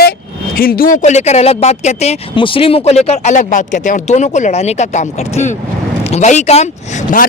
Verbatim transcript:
हिंदुओं को लेकर अलग बात कहते हैं, मुस्लिमों को लेकर अलग बात कहते हैं और दोनों को लड़ाने का काम करते हैं। वही काम भारत